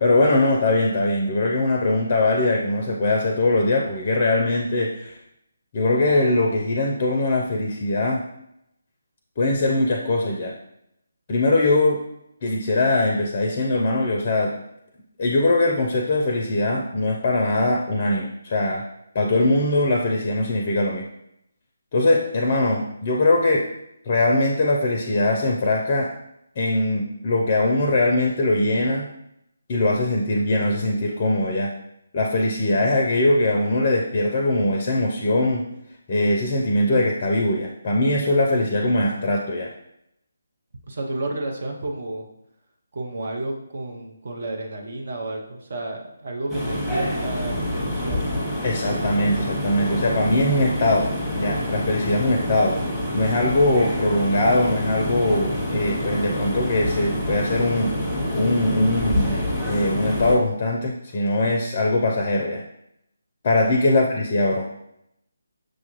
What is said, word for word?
Pero bueno, no, está bien, está bien. Yo creo que es una pregunta válida que uno se puede hacer todos los días, porque es que realmente yo creo que lo que gira en torno a la felicidad pueden ser muchas cosas ya. Primero yo quisiera empezar diciendo, hermano, que, o sea, eh, yo creo que el concepto de felicidad no es para nada unánime. O sea, para todo el mundo la felicidad no significa lo mismo. Entonces, hermano, yo creo que realmente la felicidad se enfrasca en lo que a uno realmente lo llena y lo hace sentir bien, lo hace sentir cómodo ya. La felicidad es aquello que a uno le despierta como esa emoción, eh, ese sentimiento de que está vivo ya. Para mí eso es la felicidad como en abstracto ya. O sea, tú lo relacionas como, como algo con, con la adrenalina o algo, o sea, algo que te impulsa a emocionarte. Exactamente, exactamente. O sea, para mí es un estado, ya. La felicidad es un estado. No es algo prolongado, no es algo eh, pues, de pronto que se puede hacer un, un, un, eh, un estado constante, sino es algo pasajero, ya. Para ti, ¿qué es la felicidad, bro?